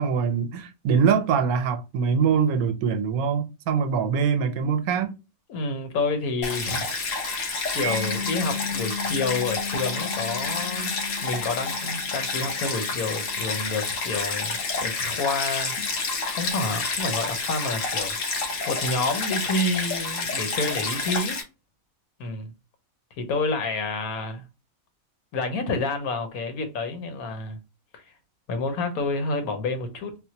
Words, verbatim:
Xong rồi đến lớp toàn là học mấy môn về đội tuyển đúng không? Xong rồi bỏ bê mấy cái môn khác. Ừ, tôi thì kiểu đi học buổi chiều ở trường cũng có, mình có đăng đăng ký học theo buổi chiều ở trường được kiểu cái khoa, không phải không phải gọi là khoa mà là kiểu một nhóm đi thi để chơi để đi thi ấy. Ừ. Thì tôi lại à, dành hết thời gian vào cái việc đấy nên là mấy môn khác tôi hơi bỏ bê một chút.